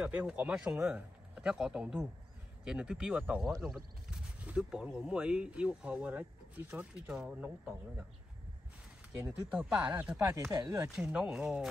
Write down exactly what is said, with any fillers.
bé hồ có mắt sông nữa theo có tổng thu trên là thứ bí vào tổ nó thứ bỏ nó mua ấy yêu họ vào đấy chỉ cho cho nóng tổng nữa nhở trên là thứ thơ ba là thơ ba chỉ phải ở trên nóng nó